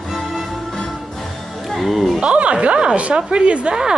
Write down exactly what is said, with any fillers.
Ooh. Oh my gosh, how pretty is that?